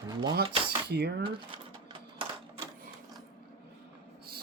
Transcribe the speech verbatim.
lots here.